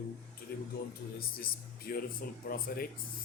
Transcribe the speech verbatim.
Today we're going to this, this beautiful prophetic